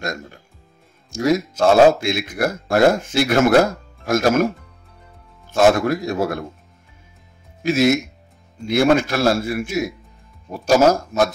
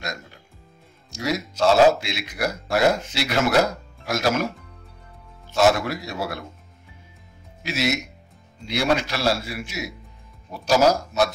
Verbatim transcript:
ఇవి చాలా తేలికగా అనగా శీఘ్రముగా ఫలితములు సాధకునికి ఇవ్వగలవు. ఇది నియమనిష్టలను అనుసరించి ఉత్తమ మధ్య